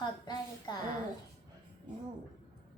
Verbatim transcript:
กับนาฬิกาดู